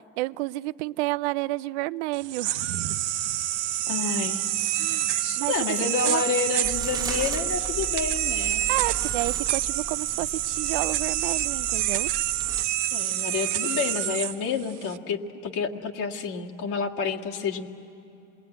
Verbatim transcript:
Eu, inclusive, pintei a lareira de vermelho. Ai. Mas, não, mas é da lareira de vermelho, mas tudo bem, né? É, porque daí ficou tipo como se fosse tijolo vermelho, entendeu? É, lareira tudo bem, mas aí é a mesa, então. Porque, porque, porque assim, como ela aparenta ser de